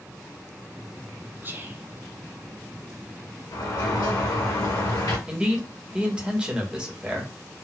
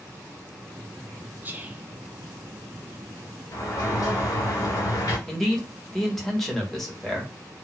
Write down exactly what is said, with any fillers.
Indeed, the intention of this affair